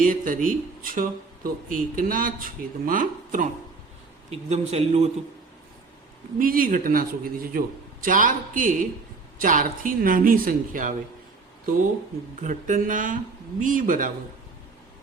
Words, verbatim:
બે તરી છ, તો એકના છેદમાં ત્રણ. એકદમ સહેલું હતું. બીજી ઘટના શું કીધી છે? જો ચાર કે ચારથી નાની સંખ્યા આવે તો ઘટના બી બરાબર